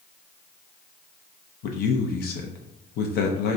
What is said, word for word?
But you, he said, with that light